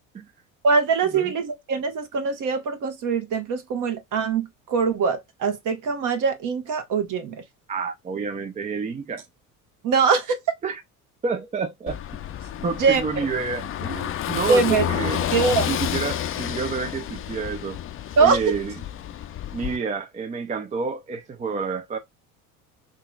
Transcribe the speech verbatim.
¿Cuál de las Ujú. civilizaciones es conocida por construir templos como el Angkor Wat? ¿Azteca, Maya, Inca o Yemer? Ah, obviamente es el Inca. No, No tengo ni Yemer, idea. No, Yemer. Ni idea. ni siquiera, ni siquiera sabía que existía eso. No, Oye, Nidia, eh, me encantó este juego, la verdad.